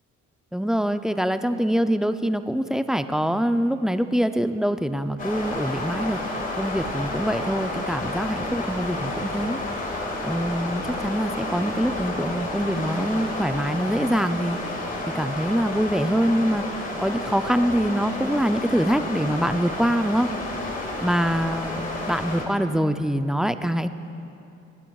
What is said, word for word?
Đúng rồi, kể cả là trong tình yêu thì đôi khi nó cũng sẽ phải có lúc này lúc kia chứ đâu thể nào mà cứ ổn định mãi được. Công việc thì cũng vậy thôi, cái cảm giác hạnh phúc trong công việc nó cũng thế. Ừm, chắc chắn là sẽ có những cái lúc mà công công việc nó thoải mái, nó dễ dàng thì thì cảm thấy là vui vẻ hơn, nhưng mà có những khó khăn thì nó cũng là những cái thử thách để mà bạn vượt qua, đúng không? Mà bạn vượt qua được rồi thì nó lại càng hạnh